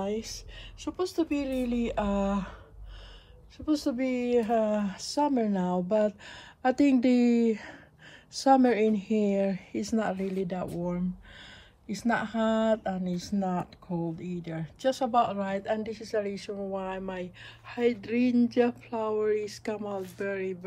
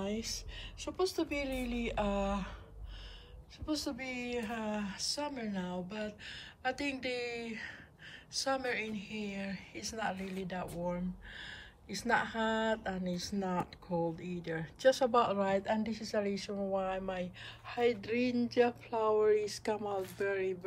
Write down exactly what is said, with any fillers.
Nice. Supposed to be really uh supposed to be uh, summer now, but I think the summer in here is not really that warm. It's not hot and it's not cold either, just about right. And this is the reason why my hydrangea flower is come out very, very